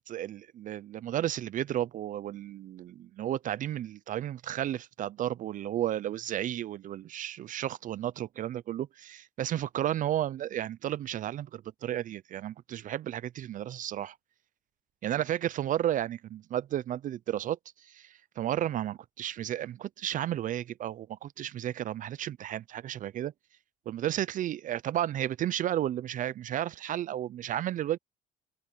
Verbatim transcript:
ال- ال- المدرس اللي بيضرب واللي هو التعليم التعليم المتخلف بتاع الضرب، واللي هو لو الزعيق وال- والش- والشخط والنطر والكلام ده كله. بس مفكراه ان هو يعني الطالب مش هيتعلم غير بالطريقه ديت. يعني انا ما كنتش بحب الحاجات دي في المدرسه الصراحه. يعني انا فاكر في مره، يعني كان في ماده ماده الدراسات، في مره ما ما كنتش مذا... ما كنتش عامل واجب او ما كنتش مذاكر او ما حلتش امتحان في حاجه شبه كده. والمدرسه قالت لي، طبعا هي بتمشي بقى، واللي مش هي... مش هيعرف يتحل او مش عامل الواجب